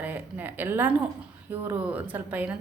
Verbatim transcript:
ಎಲ್ಲನೂ ಇವರು ಒಂದು ಸ್ವಲ್ಪ ಏನಂದ್ರೆ